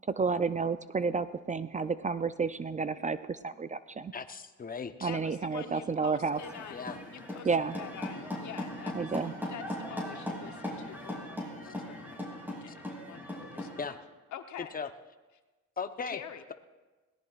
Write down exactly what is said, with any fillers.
took a lot of notes, printed out the thing, had the conversation, and got a five percent reduction That's great. on an eight hundred thousand dollar house. Yeah. Yeah. I did. Yeah. Okay. Good job. Okay. Terry.